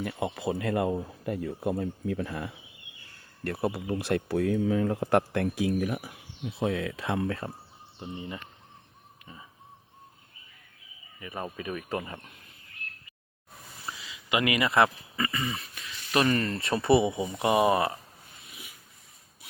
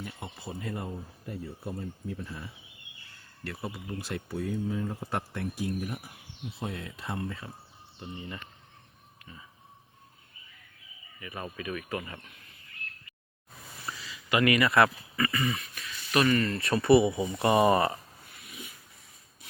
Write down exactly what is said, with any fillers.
ยังออกผลให้เราได้อยู่ก็ไม่มีปัญหาเดี๋ยวก็บำรุงใส่ปุ๋ยมันแล้วก็ตัดแต่งกิ่งอยู่แล้วไม่ค่อยทำไปครับต้นนี้นะเดี๋ยวเราไปดูอีกต้นครับตอนนี้นะครับ ต้นชมพู่ของผมก็